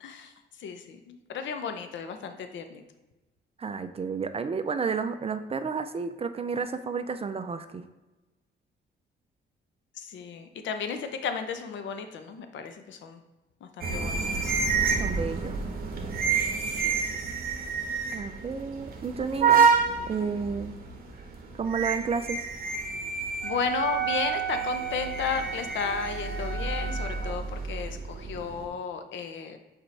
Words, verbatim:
Sí, sí. Pero es bien bonito, es bastante tiernito. Ay, qué bello. Ay, mi- bueno, de los, de los perros así, creo que mi raza favorita son los husky. Sí. Y también estéticamente son muy bonitos, ¿no? Me parece que son bastante bonitos. Son bellos. Sí, sí, sí. A ver, ¿y tu niña? Eh, ¿cómo le va en clases? Bueno, bien, está contenta, le está yendo bien, sobre todo porque escogió eh,